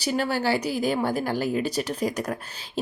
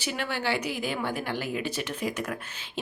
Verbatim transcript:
சின்ன வெங்காயத்தையும் இதே மாதிரி நல்லா இடிச்சிட்டு சேர்த்துக்கிறேன்.